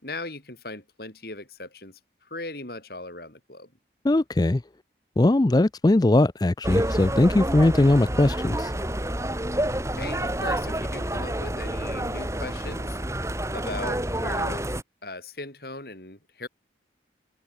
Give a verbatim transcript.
Now you can find plenty of exceptions pretty much all around the globe. Okay. Well, that explains a lot, actually. So thank you for answering all my questions. Hey, of course, if you do come up with any new questions about uh, skin tone and hair